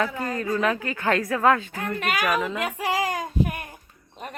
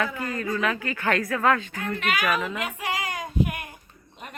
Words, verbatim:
কি রুনা কি খাইছে বাস তুমি কি জানো না?